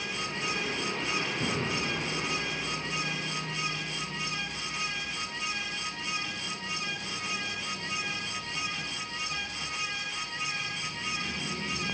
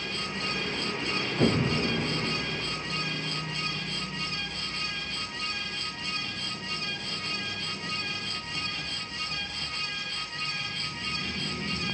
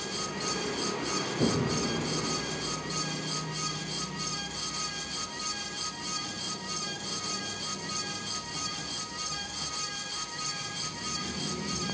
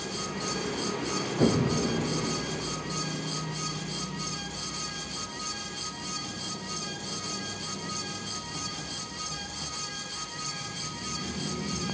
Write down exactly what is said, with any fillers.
(no speech)